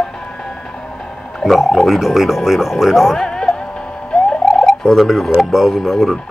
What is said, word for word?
No, no, we don't, we don't, we don't, we don't. Fuck that nigga from Bowser, man. I would've